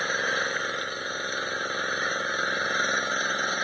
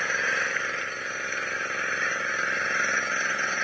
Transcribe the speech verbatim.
(no speech)